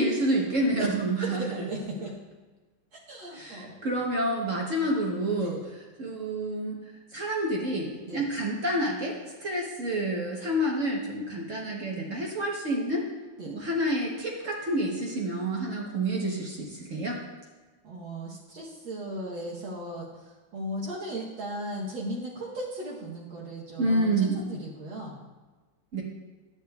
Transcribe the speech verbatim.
일 수도 있겠네요, 정말. 그러면 마지막으로 좀 사람들이 그냥 간단하게 스트레스 상황을 좀 간단하게 내가 해소할 수 있는 네. 하나의 팁 같은 게 있으시면 하나 공유해 주실 수 있으세요? 어, 스트레스에서 어, 저는 일단 재밌는 콘텐츠를 보는 거를 좀 음. 추천드리고요. 네.